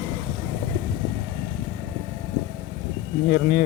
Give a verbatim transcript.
ನೀರು ನೀರು